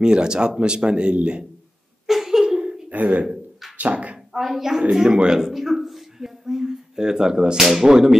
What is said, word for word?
Miraç altmış, ben elli. Evet. Çak. Ay, elli boyadım. Evet arkadaşlar, bu oyunu